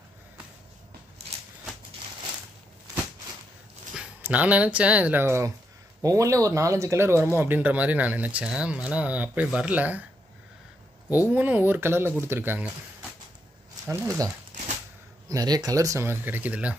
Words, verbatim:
நான் நினச்சேன் இதில் ஒவ்வொன்றிலே ஒரு நாலஞ்சு கலர் வருமோ அப்படின்ற மாதிரி நான் நினச்சேன். ஆனால் அப்படி வரல, ஒவ்வொன்றும் ஒவ்வொரு கலரில் கொடுத்துருக்காங்க. நல்லது தான், நிறைய கலர்ஸ் நமக்கு கிடைக்குதுல்ல.